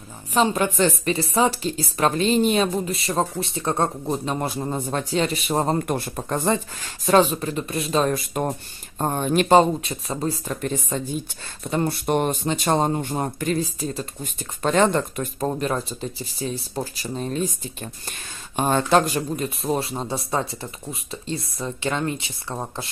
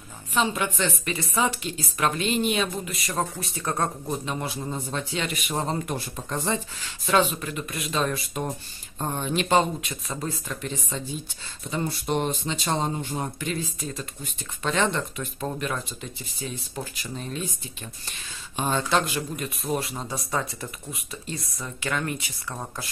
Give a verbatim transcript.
Сам процесс пересадки, исправления будущего кустика, как угодно можно назвать, я решила вам тоже показать. Сразу предупреждаю, что э, не получится быстро пересадить, потому что сначала нужно привести этот кустик в порядок, то есть поубирать вот эти все испорченные листики. Также будет сложно достать этот куст из керамического кошелька.